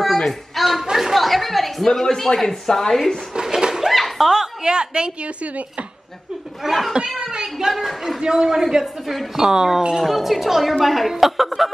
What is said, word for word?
For me. Um, first of all, everybody. So littlest, like in size? It's, yes. Oh, yeah. Thank you. Excuse me. No, wait, wait, wait. Gunner is the only one who gets the food. He, you're a little too tall. You're my height.